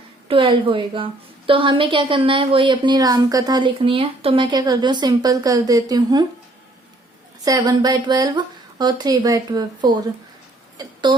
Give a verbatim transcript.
Twelve होएगा। तो हमें क्या करना है, वही अपनी राम कथा लिखनी है। तो मैं क्या कर रही हूँ, सिंपल कर देती हूँ, सेवन बाय ट्वेल्व और थ्री बाय फोर। तो